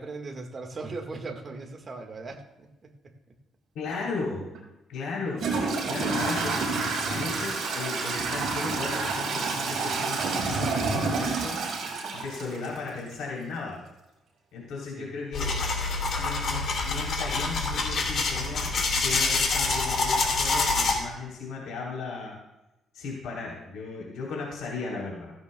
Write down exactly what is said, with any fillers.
aprendes a estar solo, pues lo comienzas a valorar. Claro, claro, claro, porque a veces el, el estar solo puede representar que tú sientas que no tienes un momento de soledad para pensar en nada. Entonces yo creo que no, no, no está bien vivir sin soledad, que una persona que no puede estar solo y que más encima te habla sin parar. Yo, yo colapsaría, la verdad.